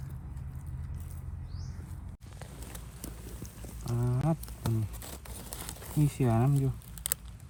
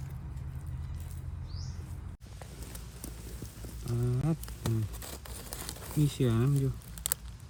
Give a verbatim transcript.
มีเสือน้ำอยู่